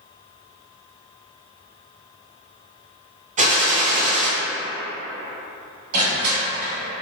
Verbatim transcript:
(no speech)